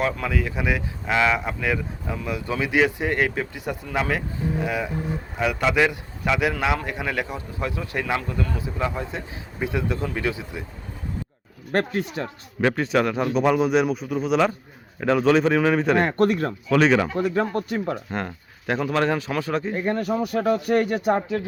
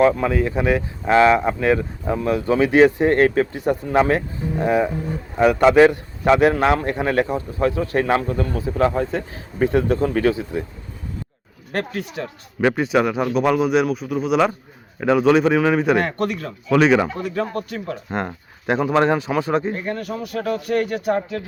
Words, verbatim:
মানে এখানে আপনার জমি দিয়েছে এই পেপটি চাষির নামে, তাদের তাদের নাম এখানে লেখা হয়েছিল, সেই নাম কিন্তু মুছে ফেলা হয়েছে। বিস্তারিত দেখুন ভিডিও চিত্রে। গোপালগঞ্জের মুকসুদপুর উপজেলার, এটা হলো জলিফার ইউনিয়নের ভিতরে কলিগ্রাম কলিগ্রাম কলিগ্রাম পশ্চিমপাড়া। হ্যাঁ, এখন তোমার এখানে সমস্যাটা কি? এখানে সমস্যাটা হচ্ছে এই যে চারটে